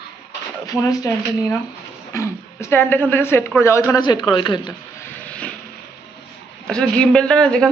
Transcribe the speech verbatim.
ফোনের স্ট্যান্ডটা নিয়ে নাও, স্ট্যান্ড এখান থেকে সেট করে যাও, ওইখানে সেট করো ওইখানটা। আসলে গিম্বেলটা না যেখানে